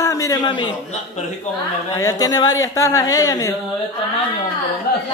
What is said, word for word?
Ah, mire, mami. Allá tiene varias tazas ella, mire.